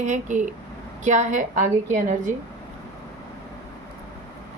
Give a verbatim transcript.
हैं कि क्या है आगे की एनर्जी।